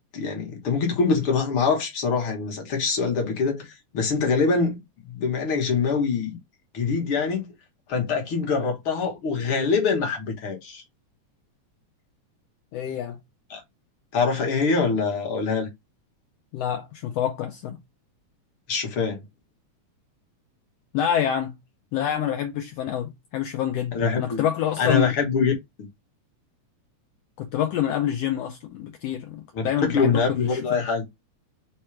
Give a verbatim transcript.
يعني انت ممكن تكون بتكره، ما اعرفش بصراحه يعني، ما سالتكش السؤال ده قبل كده، بس انت غالبا بما انك جيماوي جديد يعني، فانت اكيد جربتها وغالبا ما حبيتهاش. ايه يعني؟ تعرف ايه هي ولا اقولها لك؟ لا مش متوقع الصراحة. الشوفان. لا يا عم، لا يا عم، انا بحب الشوفان قوي، بحب الشوفان جدا، انا انا كنت بحبه، باكله انا اصلا. بحبه جدا. كنت باكله من قبل الجيم اصلا بكتير، كنت انا دايما باكله بحب من اكل قبل برضه اي الشوفان. حاجه.